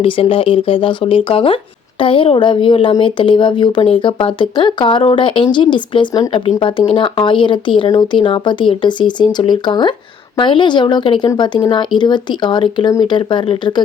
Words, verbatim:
கண்டிஷனில் இருக்கிறதா சொல்லியிருக்காங்க. டயரோட வியூ எல்லாமே தெளிவாக வியூ பண்ணியிருக்க பார்த்துக்க. காரோட என்ஜின் டிஸ்பிளேஸ்மெண்ட் அப்படின்னு பார்த்தீங்கன்னா ஆயிரத்தி இருநூற்றி நாற்பத்தி எட்டு சிசின்னு சொல்லியிருக்காங்க. மைலேஜ் எவ்வளோ கிடைக்குன்னு பார்த்தீங்கன்னா இருபத்தி ஆறு கிலோமீட்டர் பர் லிட்டருக்கு